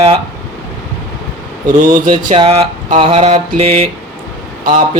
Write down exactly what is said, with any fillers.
रोजच्या आहारातले आपल्या